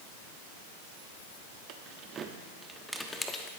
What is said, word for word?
(no speech)